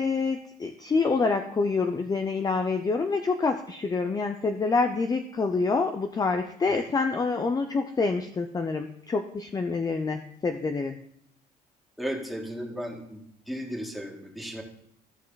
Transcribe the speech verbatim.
çiğ olarak koyuyorum, üzerine ilave ediyorum ve çok az pişiriyorum. Yani sebzeler diri kalıyor bu tarifte. Sen onu çok sevmiştin sanırım. Çok pişmemelerine sebzelerin. Evet, sebzeleri ben diri diri severim. Dişime